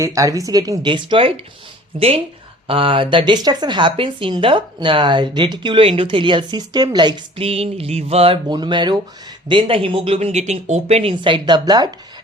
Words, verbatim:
R B C getting destroyed, then uh, the destruction happens in the uh, reticuloendothelial system like spleen, liver, bone marrow. Then the hemoglobin getting opened inside the blood,